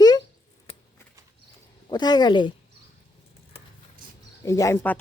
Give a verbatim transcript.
কোথায় গেলে? এই যে আমি পাতা